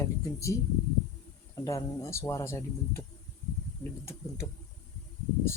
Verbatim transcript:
dikunci dan suara saya dibentuk dibentuk-bentuk